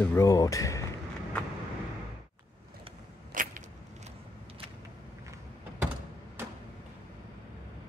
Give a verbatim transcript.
The road.